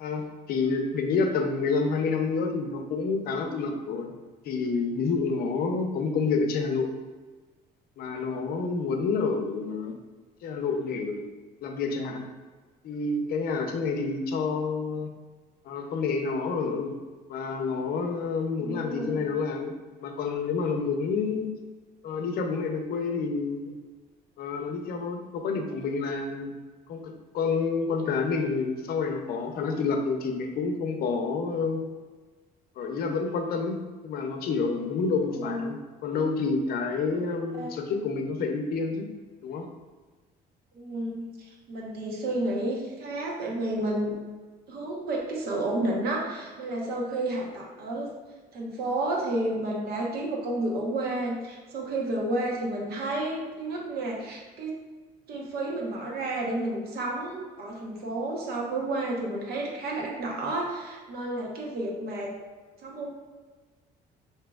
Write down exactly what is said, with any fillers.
À, thì mình nghĩ là tầm mười lăm hai mươi năm nữa thì nó cũng khá là tự lập rồi. Thì ví dụ nó có một công việc ở trên Hà Nội mà nó muốn ở trên Hà Nội để làm việc chẳng hạn, thì cái nhà ở trong này thì cho ờ, con bé nó ở, và nó ờ, muốn làm gì trên này nó làm. Mà còn nếu mà nó muốn ờ, đi theo bố mẹ về quê thì ờ, nó đi theo theo quan điểm của mình là con con con cái mình sau này nó có khả năng tự lập rồi thì mình cũng không có ờ, ý là vẫn quan tâm ấy, nhưng mà nó chỉ ở cái mức độ vừa phải thôi. Còn đâu thì cái um, sở thích của mình nó phải ưu tiên chứ, đúng không? Mình thì suy nghĩ khác tại vì mình hướng về cái sự ổn định á, nên là sau khi học tập ở thành phố thì mình đã kiếm một công việc ở quê. Sau khi về quê thì mình thấy thứ nhất là cái chi phí mình bỏ ra để mình sống ở thành phố so với quê thì mình thấy khá là đắt đỏ á. Nên là cái việc mà sống